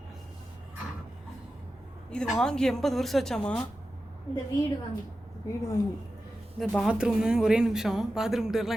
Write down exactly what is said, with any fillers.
இது வாங்கி எண்பது வருஷம் ஆச்சாமா? இந்த வீடு வாங்கி வீடு வாங்கி இந்த பாத்ரூமு ஒரே நிமிஷம் பாத்ரூம்